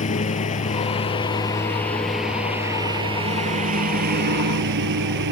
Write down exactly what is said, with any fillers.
(no speech)